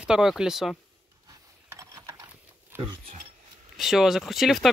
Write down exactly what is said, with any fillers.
Второе колесо. Держите. Все, закрутили второе.